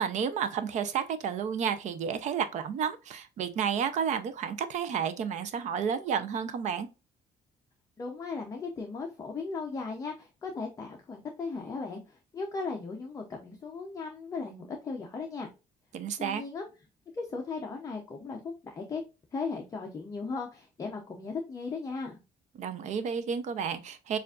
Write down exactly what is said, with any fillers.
Mà nếu mà không theo sát cái trào lưu nha thì dễ thấy lạc lõng lắm. Việc này á, có làm cái khoảng cách thế hệ cho mạng xã hội lớn dần hơn không bạn? Đúng á, là mấy cái tiền mới phổ biến lâu dài nha, có thể tạo cái khoảng cách thế hệ á bạn, nhất á là giữa những người cập nhật xu hướng nhanh với lại người ít theo dõi đó nha. Chính Tuy xác. nhiên á, thì cái sự thay đổi này cũng là thúc đẩy cái thế hệ trò chuyện nhiều hơn để mà cùng giải thích nghi đó nha. Đồng ý với ý kiến của bạn. Thiệt